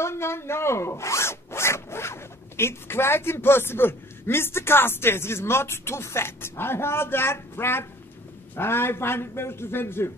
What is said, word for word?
No, no, no. It's quite impossible. Mister Carstairs is much too fat. I heard that, Pratt. I find it most offensive.